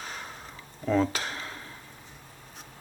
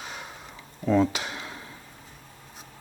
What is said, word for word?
От.